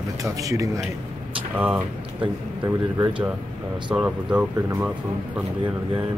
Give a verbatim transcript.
A tough shooting night. Um, I think, think we did a great job. Uh, started off with Doe picking them up from, from the end of the game.